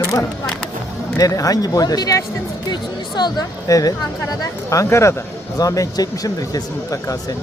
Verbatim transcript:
Var mı? Nere, hangi boyda? on bir yaşta Türkiye üçüncüsü oldum. Evet. Ankara'da. Ankara'da. O zaman ben çekmişimdir kesin mutlaka seni.